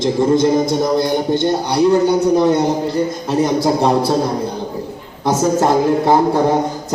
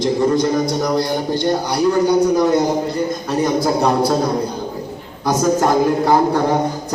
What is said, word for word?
गुरुजनांचं नाव यायला पाहिजे, आई वडिलांचं नाव यायला पाहिजे आणि आमच्या गावचं नाव यायला पाहिजे. असं चांगले काम करा.